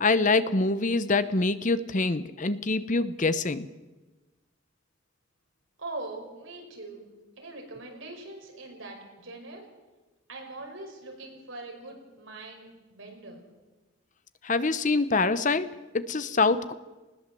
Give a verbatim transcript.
I like movies that make you think and keep you guessing. Oh, me too. Any recommendations in that genre? I am always looking for a good mind bender. Have you seen Parasite? It's a South